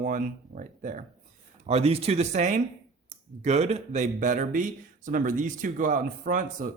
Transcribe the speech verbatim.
one right there. Are these two the same? Good, they better be. So remember, these two go out in front, so